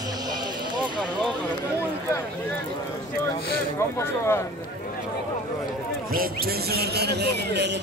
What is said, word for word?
Çok